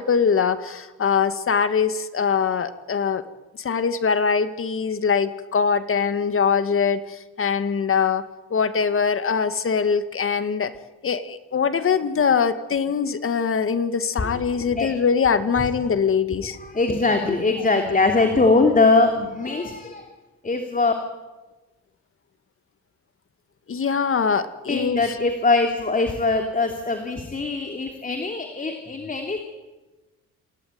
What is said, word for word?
Multiple uh, uh, saris uh, uh, saris varieties like cotton, georgette, and uh, whatever uh, silk, and eh, whatever the things uh, in the saris, it is very admiring the ladies. Exactly, exactly. As I told, the means if uh, Yeah, thing that if if if, if uh, uh, we see if any in, in any